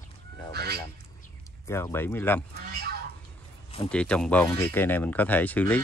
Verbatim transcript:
G bảy mươi lăm. G bảy mươi lăm. Anh chị trồng bồn thì cây này mình có thể xử lý